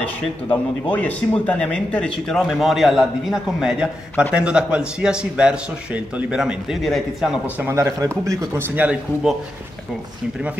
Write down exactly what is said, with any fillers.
scelto da uno di voi e simultaneamente reciterò a memoria la Divina Commedia partendo da qualsiasi verso scelto liberamente. Io direi, Tiziano, possiamo andare fra il pubblico e consegnare il cubo, ecco, in prima fila.